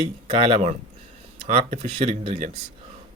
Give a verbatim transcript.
കാലമാണ്, artificial intelligence.